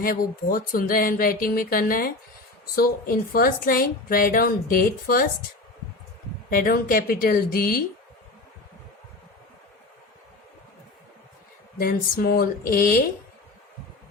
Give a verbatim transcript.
है वो बहुत सुंदर हैंड राइटिंग में करना है। सो in first line write down date first, write down capital D, then small a,